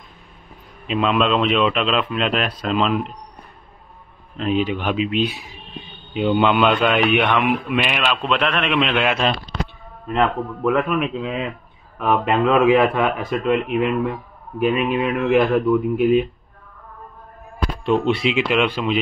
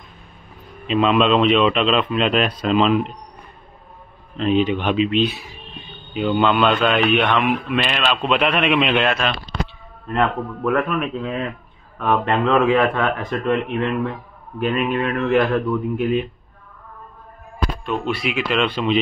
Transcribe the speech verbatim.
इमाम बाग का मुझे ऑटोग्राफ मिला था, सलमान, ये देखो हबीबी, ये इमाम बाग का। ये हम मैं आपको बताया था ना कि मैं गया था, मैंने आपको बोला था ना कि मैं बेंगलोर गया था एस ए ट्वेल्व इवेंट में, गेमिंग इवेंट में गया था दो दिन के लिए, तो उसी की तरफ से मुझे